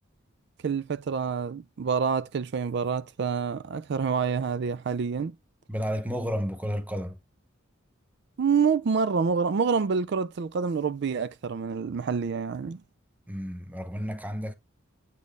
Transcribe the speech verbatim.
كل فترة مباراة، كل شوي مباراة، فأكثر هواية هذه حاليا. بين عليك مغرم بكرة القدم. مو بمرة مغرم مغرم بالكرة القدم الأوروبية أكثر من المحلية يعني. مم. رغم انك عندك